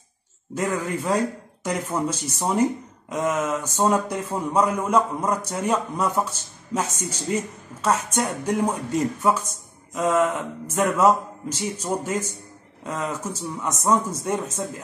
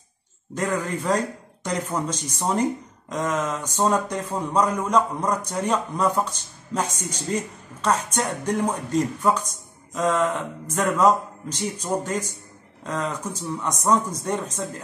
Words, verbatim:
داير الريفاي التليفون ماشي سوني. آه صون التليفون المره الاولى، المره الثانيه ما فقتش ما حسيتش به، بقى حتى اذن المؤذن فقت آه بزربه، مشيت توضيت. آه كنت اصلا كنت داير بحساب